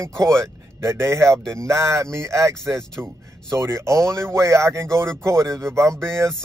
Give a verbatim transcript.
court that they have denied me access to. So the only way I can go to court is if I'm being